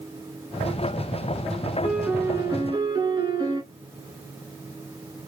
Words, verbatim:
(no speech)